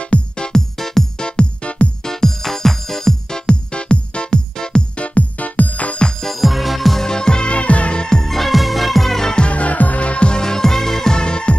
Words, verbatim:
(no speech)